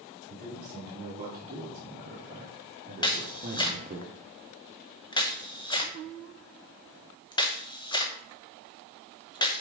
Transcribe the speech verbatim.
He didn't seem to know what to do, as a matter of fact. I guess his plan could...